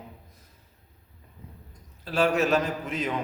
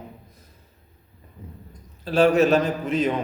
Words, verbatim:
எல்லாருக்கும் எல்லாமே புரியும்.